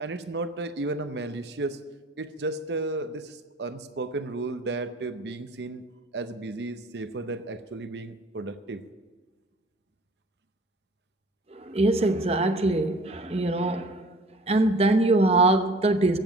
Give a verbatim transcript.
And it's not uh, even a malicious, it's just uh, this unspoken rule that uh, being seen as busy is safer than actually being productive. Yes, exactly. You know, and then you have the